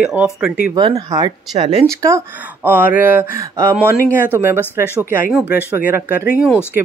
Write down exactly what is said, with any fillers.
Of twenty one heart challenge का। और morning है तो मैं बस फ्रेश होके आई हूँ, ब्रश वगैरह कर रही हूँ। उसके